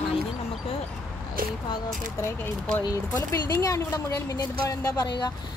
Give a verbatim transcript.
ഇനി നമുക്ക് ഈ ഭാഗമൊക്കെ ഇത്രയൊക്കെ ഇതുപോലെ ഇതുപോലെ ബിൽഡിംഗ് ആണ് ഇവിടെ മുഴുവൻ. പിന്നെ ഇതുപോലെ എന്താ പറയുക,